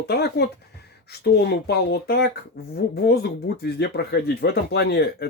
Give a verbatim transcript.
так вот, что он упал вот так, воздух будет везде проходить. В этом плане